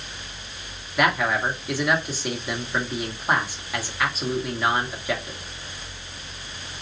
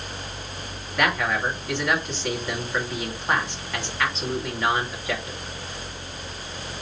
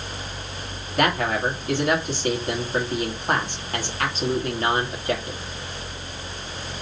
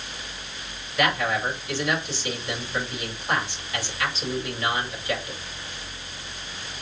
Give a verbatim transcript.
That, however, is enough to save them from being classed as absolutely non-objective.